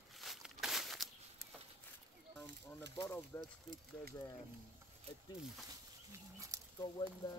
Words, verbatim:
Um, on the bottom of that stick there's um, a tin. Mm-hmm. So when uh,